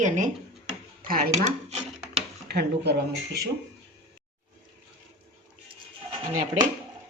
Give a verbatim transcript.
અને થાળીમાં ઠંડુ કરવા મૂકીશું અને આપણે